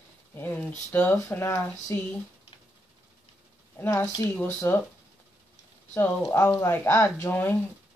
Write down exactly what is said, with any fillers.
and stuff, and I see, and I see what's up. So I was like, I joined.